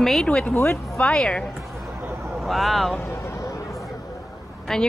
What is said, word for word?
Made with wood fire. Wow. And you